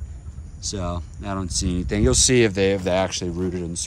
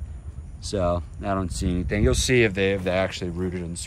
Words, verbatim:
So I don't see anything. You'll see if they if they actually rooted them.